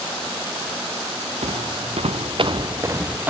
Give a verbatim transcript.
(no speech)